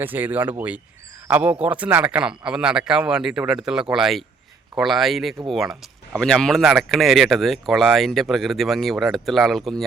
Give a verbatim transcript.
ചെയ്തുകൊണ്ട് പോയി. അപ്പോൾ കുറച്ച് നടക്കണം. അപ്പോൾ നടക്കാൻ വേണ്ടിയിട്ട് ഇവിടെ അടുത്തുള്ള കുളായി കുളായിലേക്ക് പോവാണ്. അപ്പോൾ നമ്മൾ നടക്കണ ഏരിയ ഇട്ടത് കുളായിൻ്റെ പ്രകൃതി ഭംഗി ഇവിടെ അടുത്തുള്ള ആളുകൾക്കൊന്നും